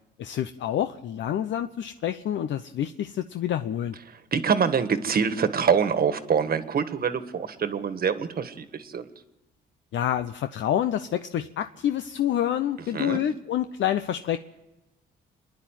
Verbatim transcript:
Es hilft auch, langsam zu sprechen und das Wichtigste zu wiederholen. Wie kann man denn gezielt Vertrauen aufbauen, wenn kulturelle Vorstellungen sehr unterschiedlich sind? Ja, also Vertrauen, das wächst durch aktives Zuhören, Mhm. Geduld und kleine Versprechen.